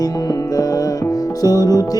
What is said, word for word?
ಸೊರುತಿ